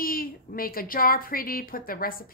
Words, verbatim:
Make a jar pretty, put the recipe